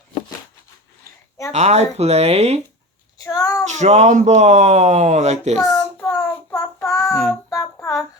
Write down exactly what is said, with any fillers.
I play trombone like this.